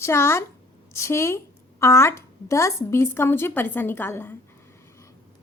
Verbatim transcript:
चार, छः, आठ, दस, बीस का मुझे परिसर निकालना है।